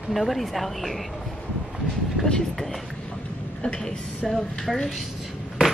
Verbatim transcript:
Nobody's out here, which is good. Okay, so first